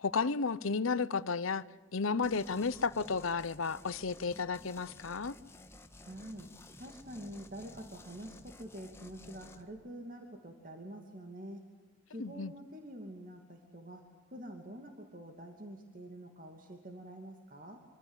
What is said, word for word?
他にも気になることや今まで試したことがあれば教えていただけますか？はい、確かに誰かと話すことで気持ちが軽くなることってありますよね。希望をうんうん。持てるようになった人が普段どんなことを大事にしているのか教えてもらえますか？